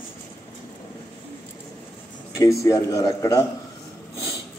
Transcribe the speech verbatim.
కేసీఆర్ గారు అక్కడ